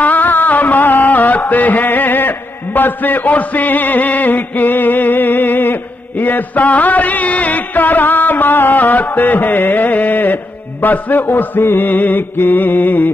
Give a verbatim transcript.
आमात है बस उसी की, ये सारी करामात है बस उसी की।